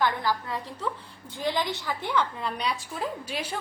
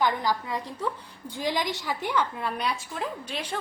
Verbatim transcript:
কারণ আপনারা কিন্তু জুয়েলারির সাথে আপনারা ম্যাচ করে ড্রেসও